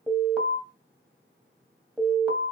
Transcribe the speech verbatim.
(no speech)